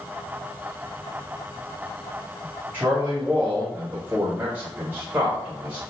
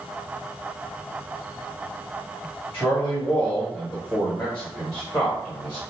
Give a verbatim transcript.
Charlie Wall and the four Mexicans stopped in the